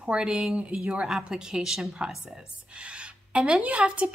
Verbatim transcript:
supporting your application process. And then you have to